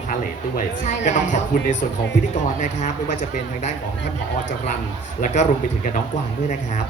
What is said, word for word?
พาเลทด้วยก็ต้องขอบคุณในส่วนของพิธีกรนะครับไม่ว่าจะเป็นทางด้านของท่านผอ.จรัญแล้วก็รวมไปถึงกับน้องกวางด้วยนะครับ